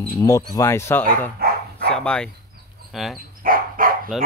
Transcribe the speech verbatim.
một vài sợi thôi sẽ bay. Đấy. Lớn